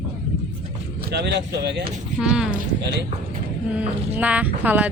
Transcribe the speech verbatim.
চাবি রাখছো ব্যাগে? হুম গাড়ি? হুম না ফালা